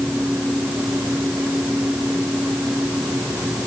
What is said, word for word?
(no speech)